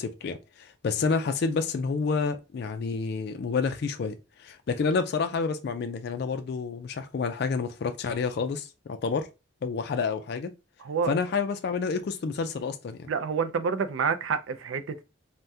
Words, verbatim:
سبته يعني. بس انا حسيت بس ان هو يعني مبالغ فيه شويه. لكن انا بصراحه حابب اسمع منك يعني، انا برضو مش هحكم على حاجه انا ما اتفرجتش عليها خالص يعتبر، او حلقه او حاجه. هو فانا حابب اسمع منك ايه قصه المسلسل اصلا يعني. لا، هو انت برضك معاك حق في حته